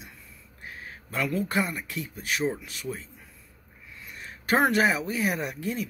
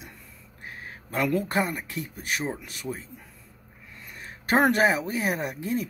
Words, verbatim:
But I'm going to kind of keep it short and sweet. Turns out we had a guinea